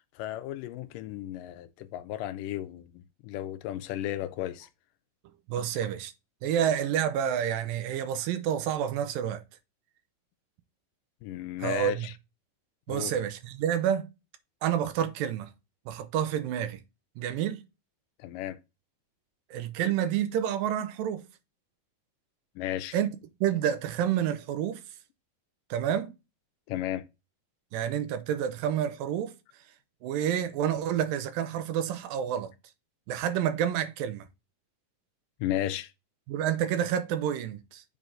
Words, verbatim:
فقول لي ممكن آه، تبقى عبارة عن ايه، ولو تبقى مسلية يبقى كويس. بص يا باشا، هي اللعبة يعني هي بسيطة وصعبة في نفس الوقت. هقول لك. ماشي. بص يا قول. باشا، اللعبة أنا بختار كلمة بحطها في دماغي. جميل. تمام. الكلمة دي بتبقى عبارة عن حروف. ماشي. أنت بتبدأ تخمن الحروف. تمام. تمام. يعني أنت بتبدأ تخمن الحروف وإيه، وأنا أقول لك إذا كان الحرف ده صح أو غلط لحد ما تجمع الكلمة. ماشي. يبقى أنت كده خدت بوينت.